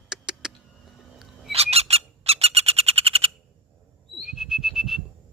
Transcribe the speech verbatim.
(no speech)